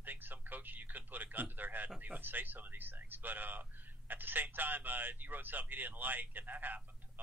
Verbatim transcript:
think some coaches, you couldn't put a gun to their head and they would say some of these things. But uh, at the same time, uh, he wrote something he didn't like, and that happened.